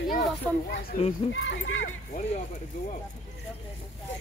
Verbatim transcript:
You're welcome. Mm-hmm. One of y'all about to go out.